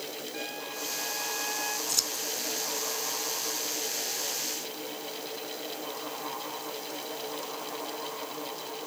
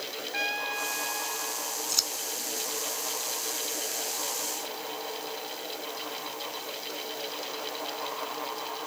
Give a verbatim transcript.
(no speech)